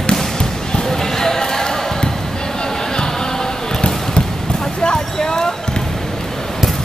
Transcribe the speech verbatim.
好球好球。